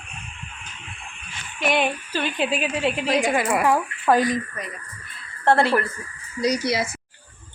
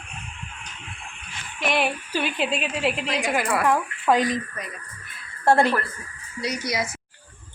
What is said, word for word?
এ তুমি খেতে খেতে রেখে দিয়েছো কেন? খাও। হয়নি, তাড়াতাড়ি দেখি কি আছে।